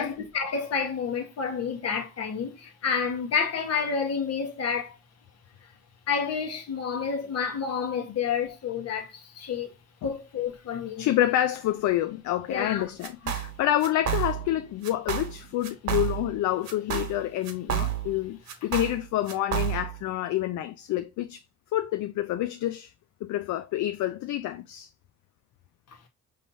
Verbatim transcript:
satisfied moment for me that time. And that time I really miss that. I wish mom is my mom is there so that she cook food for She me. prepares food for you. Okay, I Yeah. understand. But I would like to ask you, like, what, which food you know love to eat, or any, you know, you, you can eat it for morning, afternoon, or even nights. Like, which food that you prefer? Which dish you prefer to eat for three times?